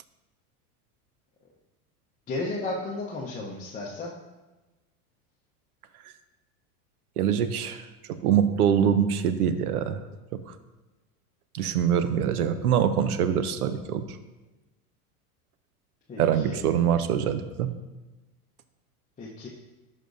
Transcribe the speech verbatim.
Gelecek hakkında konuşalım istersen. Gelecek çok umutlu olduğum bir şey değil ya. Çok düşünmüyorum gelecek hakkında ama konuşabiliriz tabii ki olur. Herhangi bir Peki, sorun varsa özellikle. peki.